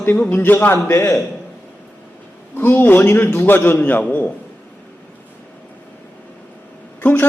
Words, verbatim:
때문에 문제가 안 돼. 그 원인을 누가 줬냐고. 경찰